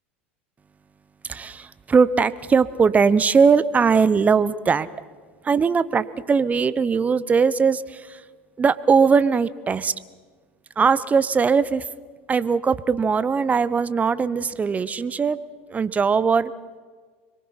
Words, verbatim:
Protect your potential. I love that. I think a practical way to use this is the overnight test. Ask yourself, if I woke up tomorrow and I was not in this relationship, a job, or